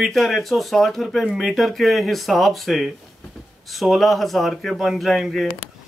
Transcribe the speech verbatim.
metre एक सौ साठ रुपये मीटर के हिसाब से सोलह हज़ार के बन जाएंगे